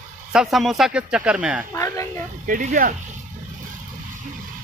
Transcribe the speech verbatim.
सब समोसा के चक्कर में है। मार देंगे।